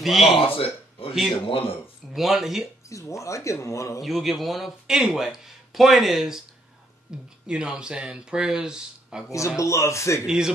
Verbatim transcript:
The, oh, I said, oh, he said one of. One, he, he's one. I'd give him one of. You will give him one of? Anyway, point is, you know what I'm saying, prayers are going He's a out. beloved figure. He's a